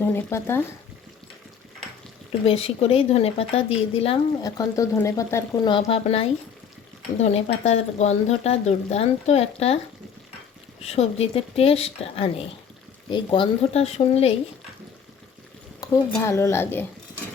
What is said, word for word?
ধনেপাতা একটু বেশি করেই ধনেপাতা দিয়ে দিলাম। এখন তো ধনেপাতার কোনো অভাব নাই, ধনেপাতার গন্ধটা দুর্দান্ত একটা সবজিতে টেস্ট আনে, এই গন্ধটা শুনলেই খুব ভালো লাগে।